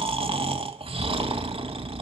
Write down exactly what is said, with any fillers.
(no speech)